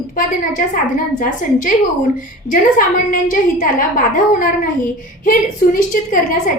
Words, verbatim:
उत्पादनाच्या साधनांचा संचय होऊन जनसामान्यांच्या हिताला बाधा होणार नाही हे सुनिश्चित करण्यासाठी